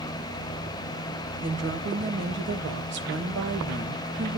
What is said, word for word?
and dropping them into the rocks one by one.